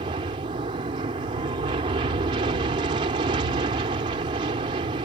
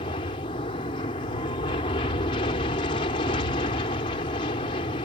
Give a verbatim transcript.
(no speech)